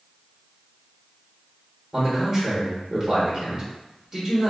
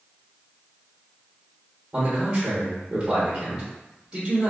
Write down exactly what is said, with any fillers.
On the contrary, replied the Count, did you not